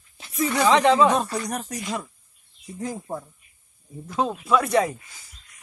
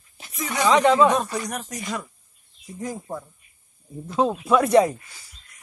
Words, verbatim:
सीधे आ जा, इधर से इधर से इधर सीधे ऊपर, इधर ऊपर जाई।